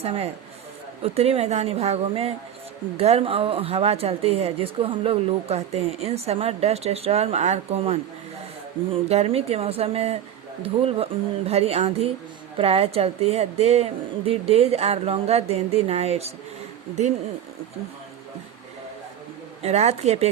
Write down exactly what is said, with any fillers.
समय उत्तरी मैदानी भागों में गर्म हवा चलती है जिसको हम लोग लू कहते हैं। In summer dust storm are common. गर्मी के मौसम में धूल भरी आंधी प्राय चलती है। दे दी days are longer than the nights. दिन रात की अपेक्षा